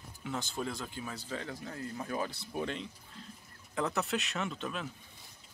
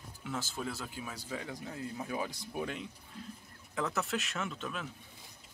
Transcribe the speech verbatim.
nas folhas aqui mais velhas, né, e maiores, porém ela tá fechando, tá vendo?